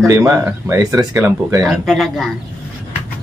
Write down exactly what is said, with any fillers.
problema, may stress ka lang po kaya. Ay talaga.